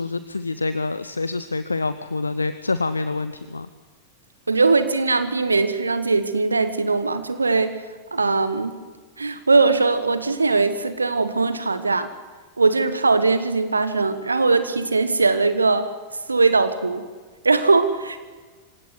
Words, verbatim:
就自己这个随时随刻要哭的这这方面的问题吗？我觉得会尽量避免就是让自己情绪太激动吧，就会嗯，我有时候我之前有一次跟我朋友吵架，我就是怕我这件事情发生，然后我就提前写了一个思维导图，然后